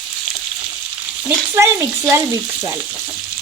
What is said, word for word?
Mix well, mix well, mix well.